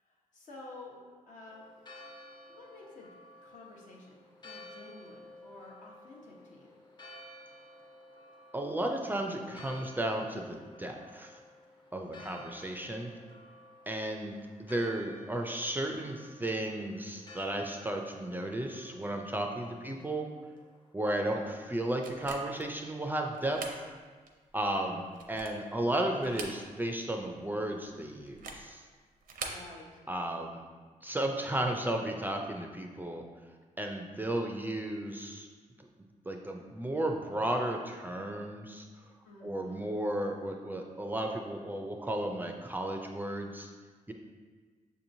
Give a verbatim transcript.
So, uh, what makes a conversation feel genuine or authentic to you? A lot of times it comes down to the depth of the conversation. And there are certain things that I start to notice when I'm talking to people where I don't feel like the conversation will have depth. Um, and a lot of it is based on the words they use. Right. Um, Sometimes I'll be talking to people and they'll use like the more broader terms or more what, what a lot of people will, will call them like college words.